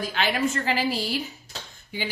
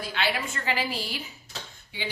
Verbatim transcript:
The items you're gonna need, you're gonna